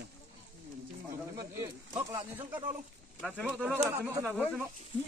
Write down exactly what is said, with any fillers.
Hoặc là nhìn trong cắt đó luôn. Làm xem mốc tôi luôn, làm xem mốc làm xem mốc.